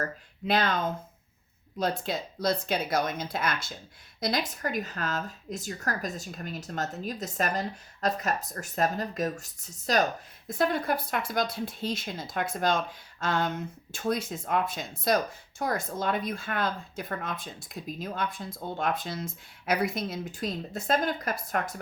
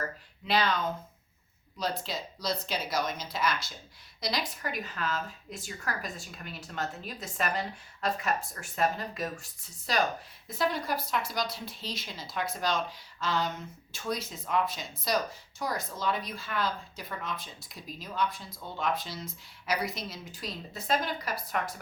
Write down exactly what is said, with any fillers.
Now, let's get let's get it going into action. The next card you have is your current position coming into the month, and you have the Seven of Cups or Seven of Ghosts. So the Seven of Cups talks about temptation. It talks about um, choices, options. So Taurus, a lot of you have different options. Could be new options, old options, everything in between. But the Seven of Cups talks about